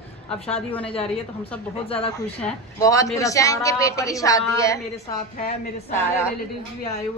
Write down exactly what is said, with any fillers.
अब शादी होने जा रही है तो हम सब बहुत ज्यादा खुश हैं, बहुत खुश हैं। इनके बेटे की शादी है, मेरे साथ है, मेरे सारे रिलेटिव्स भी आए हुए